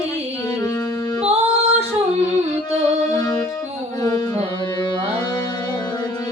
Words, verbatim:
বসন্ত মুখর